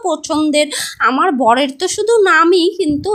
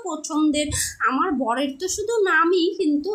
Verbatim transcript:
পছন্দের। আমার বরের তো শুধু নামই, কিন্তু